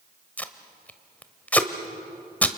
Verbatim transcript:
(no speech)